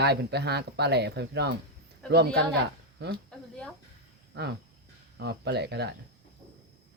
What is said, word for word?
ตายเพิ่นไปหากับป้าแหล่เพิ่นพี่น้องร่วมกันกับฮะอ้าวอ๋อป้าแหล่ก็ได้